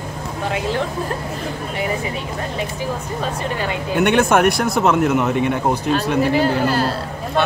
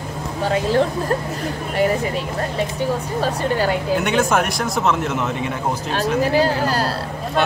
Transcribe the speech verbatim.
പറയിലുണ്ട് അങ്ങനെ ശരിയാക്കുന്നത്. Next costume കുറച്ചുകൂടി variety. എന്തെങ്കിലും സജഷൻസ് പറഞ്ഞിരുന്നോ അവരിങ്ങനെ കോസ്റ്റ്യൂംസ്? അങ്ങനെ